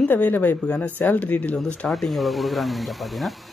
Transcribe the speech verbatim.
இந்த வேலை வாய்ப்புக்கான salary detail வந்து ஸ்டார்டிங் எவ்வளோ கொடுக்குறாங்க நீங்கள் பார்த்தீங்கன்னா